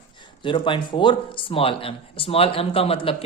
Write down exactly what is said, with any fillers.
zero point four small m. Small m का मतलब